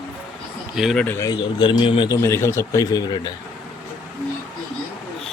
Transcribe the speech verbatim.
Favourite है guys, और गर्मियों में तो मेरे ख्याल सबका ही फेवरेट है।